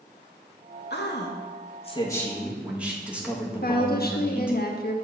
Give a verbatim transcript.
Ah, said she when she discovered the Well, the bone tree is underneath. at your